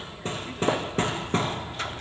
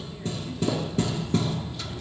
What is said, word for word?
(no speech)